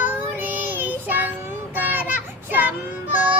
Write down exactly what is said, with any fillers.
Gauri Shankar Shambho